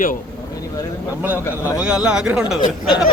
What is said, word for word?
നമുക്ക് നല്ല ആഗ്രഹമുണ്ട്.